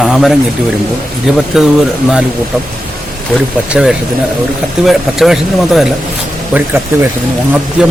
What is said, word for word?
ആമരം കെട്ടി വരുമ്പോൾ ഇരുപത്തി നാല് കൂട്ടം ഒരു പച്ചവേഷത്തിന് ഒരു കത്തി പച്ചവേഷത്തിന് മാത്രമല്ല ഒരു കത്തി വേഷത്തിന് ആദ്യം